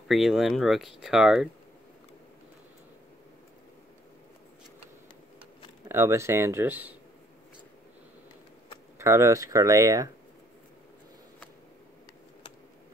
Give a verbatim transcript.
Freeland rookie card. Elvis Andrus. Carlos Correa.